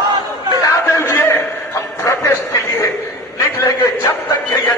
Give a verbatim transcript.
पिला देंगे, हम प्रोटेस्ट के लिए निकलेंगे जब तक कि ये